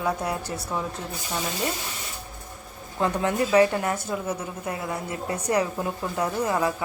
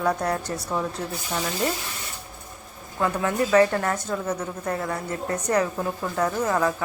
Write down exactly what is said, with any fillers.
ఎలా తయారు చేసుకోవాలో చూపిస్తానండి. కొంతమంది బయట న్యాచురల్గా దొరుకుతాయి కదా అని చెప్పేసి అవి కొనుక్కుంటారు. అలా